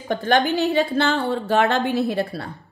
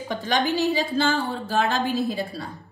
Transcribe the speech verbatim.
पतला भी नहीं रखना और गाढ़ा भी नहीं रखना।